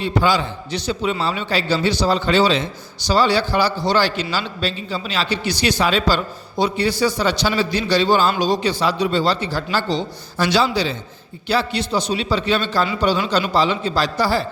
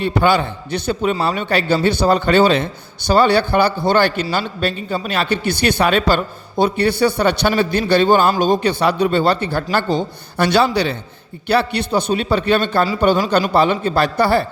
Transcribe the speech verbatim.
फरार है, जिससे पूरे मामले में कई गंभीर सवाल खड़े हो रहे हैं। सवाल यह खड़ा हो रहा है कि नॉन बैंकिंग कंपनी आखिर किसी इशारे पर और किस संरक्षण में दिन गरीबों और आम लोगों के साथ दुर्व्यवहार की घटना को अंजाम दे रहे हैं। क्या किस्त वसूली प्रक्रिया में कानूनी प्रावधानों का अनुपालन की बाध्यता है?